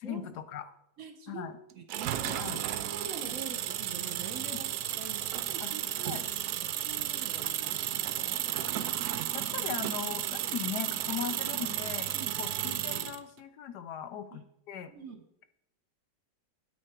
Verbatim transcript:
シュリンプとか。え、シュリンプ。はい。え、はいやっぱりあの、海にね、囲まれてるんで、結構新鮮なシーフードが多くって、うん。